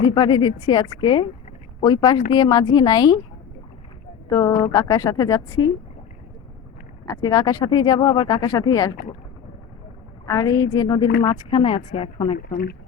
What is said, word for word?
পাড়ি দিচ্ছি আজকে, ওই পাশ দিয়ে মাঝি নাই তো কাকার সাথে যাচ্ছি আজকে, কাকার সাথেই যাব আবার কাকার সাথেই আসবো। আর এই যে নদীর মাঝখানে আছে এখন একদম।